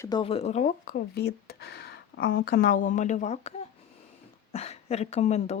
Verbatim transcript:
Чудовий урок від каналу Малюваки. Рекомендую.